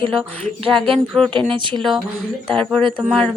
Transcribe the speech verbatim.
kilo dragon fruit এনেছিল, তারপরে তোমার